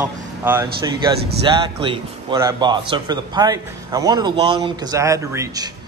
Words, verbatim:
Uh, and show you guys exactly what I bought. So for the pipe, I wanted a long one because I had to reach